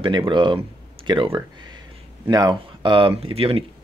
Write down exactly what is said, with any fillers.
been able to um, get over. Now, um, if you have any